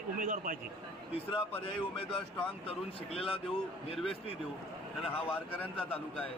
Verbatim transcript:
उमेदवार पाहिजे. तिसरा पर्यायी उमेदवार स्ट्रॉंग तरुण शिकलेला देऊ, निर्व्यसनी देऊ. कारण हा वारकऱ्यांचा तालुका आहे.